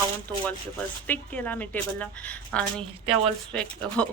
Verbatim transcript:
लावून तो wallpaper stick केला मी टेबलला आणि त्या वॉलस्पेक